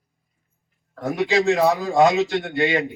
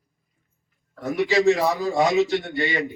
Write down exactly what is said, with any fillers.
అందుకే మీరు ఆలోచన చేయండి.